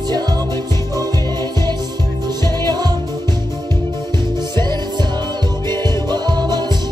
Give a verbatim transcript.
Chciałbym ci powiedzieć, że ja serca lubię łamać.